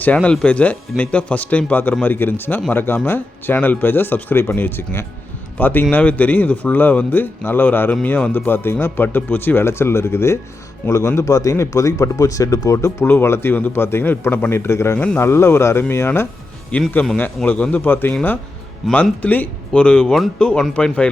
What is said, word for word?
Channel பேஜை இன்றைக்கி தான் ஃபஸ்ட் டைம் பார்க்குற மாதிரி இருந்துச்சுன்னா மறக்காமல் சேனல் பேஜை சப்ஸ்கிரைப் பண்ணி வச்சுக்கோங்க. பார்த்திங்கனாவே தெரியும், இது ஃபுல்லாக வந்து நல்ல ஒரு அருமையாக வந்து பார்த்திங்கன்னா பட்டுப்பூச்சி விளைச்சலில் இருக்குது. உங்களுக்கு வந்து பார்த்திங்கன்னா இப்போதைக்கு பட்டுப்பூச்சி செட்டு போட்டு புழு வளர்த்தி வந்து பார்த்திங்கன்னா விற்பனை பண்ணிகிட்ருக்குறாங்க. நல்ல ஒரு அருமையான இன்கமுங்க. உங்களுக்கு வந்து பார்த்திங்கன்னா மந்த்லி ஒரு one to one point five